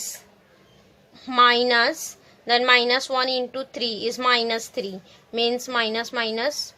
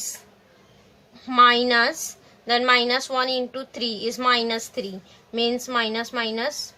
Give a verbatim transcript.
minus, then minus one into three is minus three, means minus minus